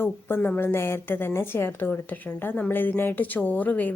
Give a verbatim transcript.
ഉപ്പും നമ്മൾ നേരത്തെ തന്നെ ചേർത്ത് കൊടുത്തിട്ടുണ്ട്. നമ്മൾ ഇതിനായിട്ട് ചോറ് വേവി